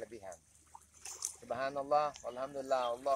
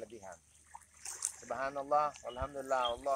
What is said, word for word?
بها. Subhanallah, walhamdulillah, Allah